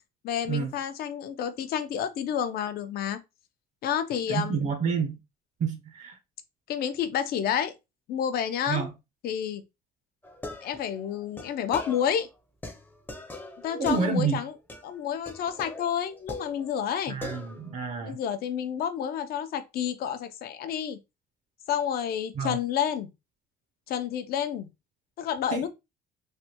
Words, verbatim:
Về mình Ừm. pha chanh cũng có tí chanh, tí ớt, tí đường vào được mà. Đó, thì, Đấy, thì ờm ngọt lên. cái miếng thịt ba chỉ đấy, mua về nhá, Ờ. thì em phải, ừm, em phải bóp muối. Ta Ướp cho muối cái làm muối gì? trắng bóp muối vào cho sạch thôi, lúc mà mình rửa ấy. À, Mình à. rửa thì mình bóp muối vào cho nó sạch, kỳ cọ sạch sẽ đi, xong rồi Ờ. trần lên, trần thịt lên, tức là đợi Thế nước